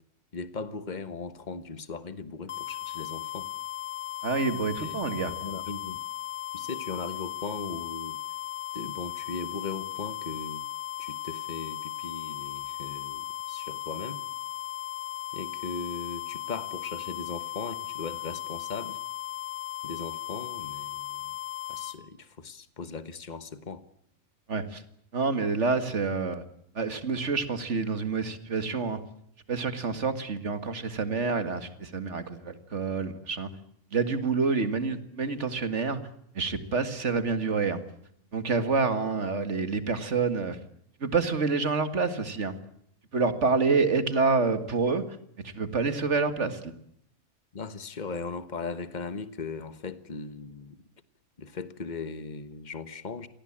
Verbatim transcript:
Il est pas bourré en rentrant d'une soirée, il est bourré pour chercher les enfants. Ah, il est bourré tout le Et temps, le gars. on arrive, tu sais, tu en arrives au point où t'es- bon, tu es bourré au point que tu te fais pipi euh, sur toi-même et que tu pars pour chercher des enfants et que tu dois être responsable des enfants, mais à ce- il faut se poser la question à ce point. Ouais. Non, mais là, c'est. euh, bah, ce monsieur, je pense qu'il est dans une mauvaise situation, hein. Je suis pas sûr qu'il s'en sorte parce qu'il vit encore chez sa mère. Il a insulté sa mère à cause de l'alcool, machin. Il a du boulot, il est manu- manutentionnaire, mais je sais pas si ça va bien durer, hein. Donc à voir, hein, euh, les, les personnes. euh, Tu peux pas sauver les gens à leur place aussi, hein. Tu peux leur parler, être là euh, pour eux, mais tu peux pas les sauver à leur place. Là, c'est sûr, et on en parlait avec un ami que, en fait, le le fait que les gens changent,